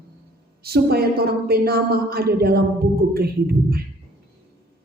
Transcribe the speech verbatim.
supaya torang penama ada dalam buku kehidupan.